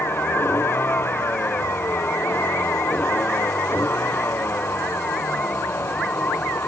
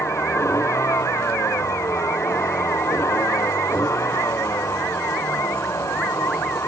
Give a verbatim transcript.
(no speech)